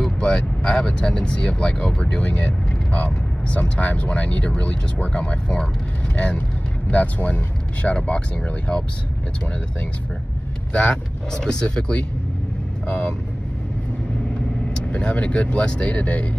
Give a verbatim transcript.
but I have a tendency of like overdoing it um, sometimes when I need to really just work on my form, and that's when shadow boxing really helps. It's one of the things for that specifically. Um, been having a good blessed day today.